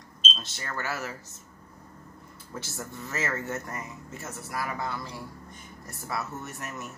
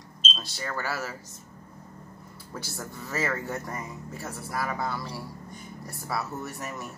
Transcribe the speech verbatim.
and share with others, which is a very good thing, because it's not about me. It's about who is in me.